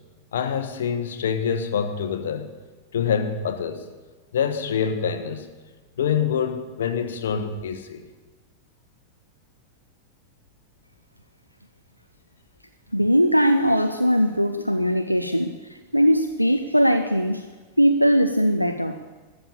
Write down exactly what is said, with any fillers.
I have seen strangers work together to help others. That's real kindness. Doing good when it's not easy. Being kind also improves communication. When you speak politely, people listen better.